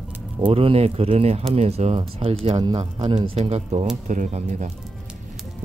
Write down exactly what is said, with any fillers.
옳으네 그르네 하면서 살지 않나 하는 생각도 들어갑니다.